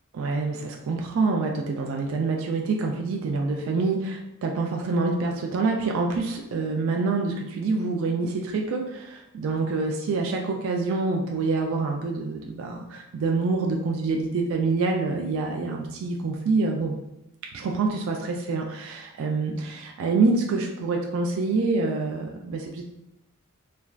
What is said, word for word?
Ouais, mais ça se comprend. Ouais, toi, tu es dans un état de maturité, comme tu dis, tu es mère de famille, tu as pas forcément envie de perdre ce temps-là. Puis en plus, heu, maintenant, de ce que tu dis, vous vous réunissez très peu. Donc, heu, si à chaque occasion, vous pourriez avoir un peu de de, ben, d'amour, de convivialité familiale, il y a il y a un petit conflit, heu, bon, je comprends que tu sois stressée, hein. Hem, à la limite, ce que je pourrais te conseiller, heu, bah, c'est peut-être